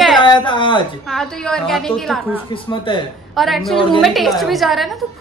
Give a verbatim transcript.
आया था आज। हाँ तो ये ऑर्गेनिक ही लाना। खुशकिस्मत है। और एक्चुअली मुंह में टेस्ट भी जा रहा है ना तो